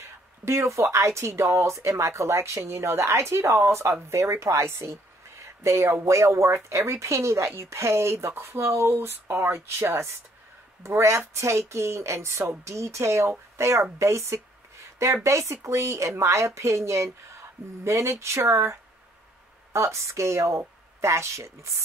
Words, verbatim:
beautiful I T dolls in my collection. You know, the I T dolls are very pricey. They are well worth every penny that you pay. The clothes are just breathtaking and so detailed. They are basic. They're basically, in my opinion, miniature upscale fashions.